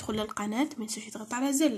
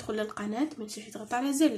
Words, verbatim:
تدخل للقناة ما تنسوش تضغطوا على زر